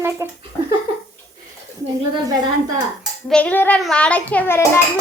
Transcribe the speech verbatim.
ಬೆಂಗಳೂರಲ್ಲಿ ಬೇಡ ಅಂತ ಬೆಂಗಳೂರಲ್ಲಿ ಮಾಡಕ್ಕೆ ಬೇರೆ